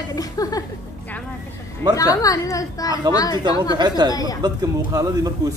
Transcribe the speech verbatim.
marka qabadii tamadu xataa dadka muuqaaladii markuu